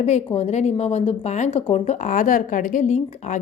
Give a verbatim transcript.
ಬೇಕು ಅಂದರೆ ನಿಮ್ಮ ಒಂದು ಬ್ಯಾಂಕ್ ಅಕೌಂಟು ಆಧಾರ್ ಕಾರ್ಡ್ಗೆ ಲಿಂಕ್ ಆಗಿ